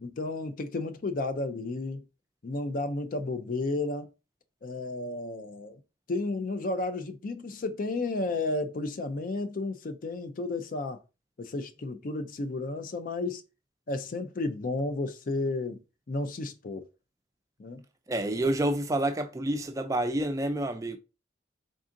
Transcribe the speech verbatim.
Então, tem que ter muito cuidado ali, não dar muita bobeira. É, tem um, nos horários de pico, você tem é, policiamento, você tem toda essa, essa estrutura de segurança, mas é sempre bom você não se expor, né? É, e eu já ouvi falar que a polícia da Bahia, né, meu amigo?